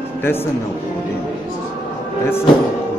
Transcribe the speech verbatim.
Essa não, essa não.